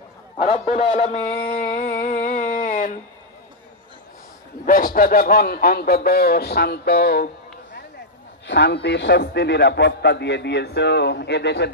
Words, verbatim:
রব্বুল আলামিন দেশটা যখন অন্তত শান্ত, শান্তি, স্বস্তি, নিরাপত্তা দিয়ে দিয়েছো, এদেশে